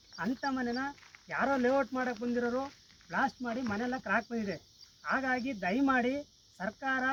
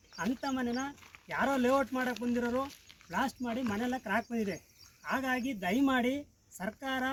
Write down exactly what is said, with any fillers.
ಅಂಥ ಮನೆನ ಯಾರೋ ಲೇಔಟ್ ಮಾಡೋಕ್ಕೆ ಬಂದಿರೋರು ಬ್ಲಾಸ್ಟ್ ಮಾಡಿ ಮನೆಯೆಲ್ಲ ಕ್ರಾಕ್ ಬಂದಿದೆ. ಹಾಗಾಗಿ ದಯಮಾಡಿ ಸರ್ಕಾರ